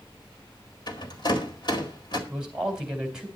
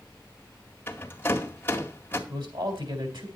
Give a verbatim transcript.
It was altogether two